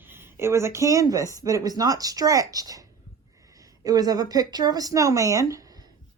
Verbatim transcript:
It was a canvas, but it was not stretched. It was of a picture of a snowman.